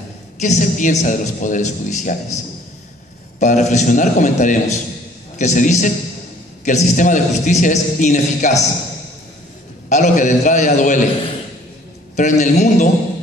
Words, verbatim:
¿Qué se piensa de los poderes judiciales? Para reflexionar comentaremos que se dice que el sistema de justicia es ineficaz, algo que de entrada ya duele, pero en el mundo